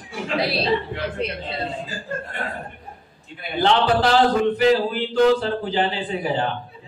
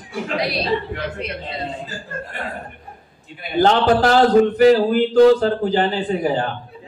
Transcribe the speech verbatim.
लापता जुल्फे हुई तो सर खुजाने से गया।